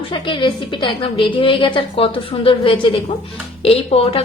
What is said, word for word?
শাকের রেসিপিটা একদম রেডি হয়ে গেছে আর কত সুন্দর হয়েছে দেখুন। এই পরোটা